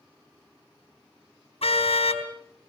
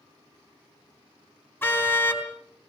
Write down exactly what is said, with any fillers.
(no speech)